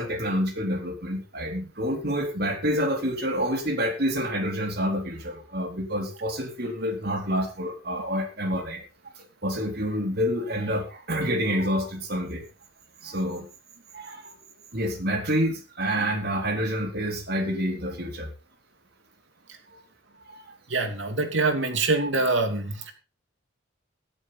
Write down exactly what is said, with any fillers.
technological development. I don't know if batteries are the future. Obviously, batteries and hydrogens are the future uh, because fossil fuel will not last for uh, or ever, right? Fossil fuel will end up getting exhausted someday. So, yes, batteries and uh, hydrogen is, I believe, the future. Yeah, now that you have mentioned um,